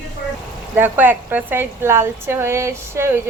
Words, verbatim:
দেখো একটা সাইড লালচে হয়ে এসছে, ওই যে